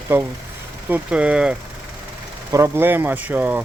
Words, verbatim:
То тут е, проблема, що